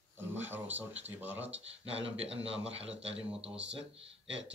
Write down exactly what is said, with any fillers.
المحروسة والاختبارات. نعلم بأن مرحلة التعليم المتوسط